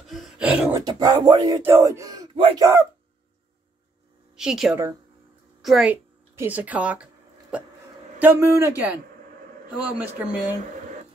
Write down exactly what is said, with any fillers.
Hit her with the bat. What are you doing? Wake up! She killed her. Great piece of cock. But the moon again. Hello, Mister Moon.